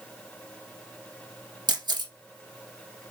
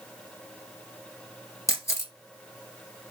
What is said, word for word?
(no speech)